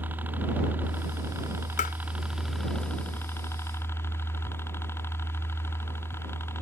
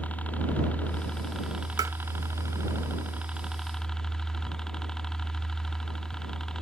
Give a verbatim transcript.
(no speech)